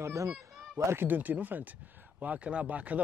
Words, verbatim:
oo dhan waa arki doontiin u fahanti waa kana baakada